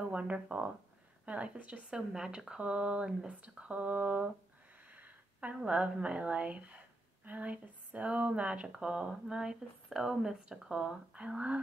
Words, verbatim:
so wonderful. My life is just so magical and mystical. I love my life. My life is so magical. My life is so mystical. I love